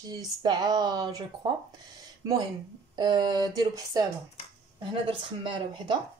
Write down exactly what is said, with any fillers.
شي سبعة جو كخوا. المهم آه ديروا بحسابها. هنا درت خماره وحده